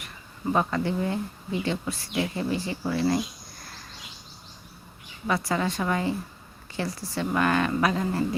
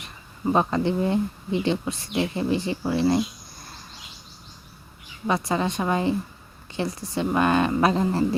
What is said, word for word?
বকা দিবে, ভিডিও করছি দেখে বেশি করে নেই। বাচ্চারা সবাই খেলতেছে বাগানের